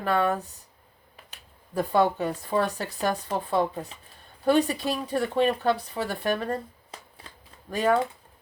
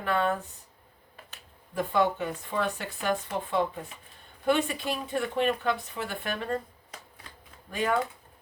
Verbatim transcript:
recognize the focus for a successful focus. Who's the king to the Queen of Cups for the feminine? Leo?